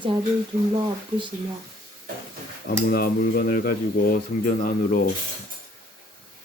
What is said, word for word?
자를 둘러 엎으시며 아무나 물건을 가지고 성전 안으로